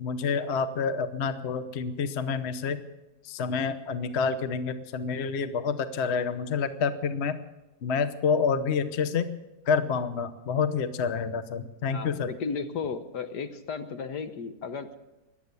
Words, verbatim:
मुझे आप अपना थोड़ा कीमती समय में से समय निकाल के देंगे तो सर मेरे लिए बहुत अच्छा रहेगा। मुझे लगता है फिर मैं मैथ को और भी अच्छे से कर पाऊंगा। बहुत ही अच्छा रहेगा सर, थैंक यू हाँ सर। लेकिन देखो, अ, एक शर्त रहेगी। अगर